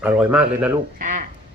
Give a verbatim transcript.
อร่อยมากเลยนะลูกค่ะ